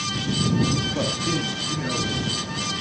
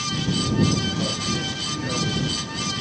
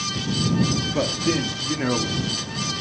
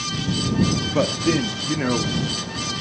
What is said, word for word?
But then, you know,